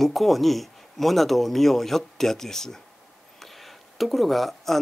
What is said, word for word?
向こうに藻などを見ようよってやつです。ところがあ